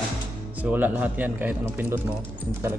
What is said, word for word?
So wala lahat yan, kahit anong pindot mo, hindi talaga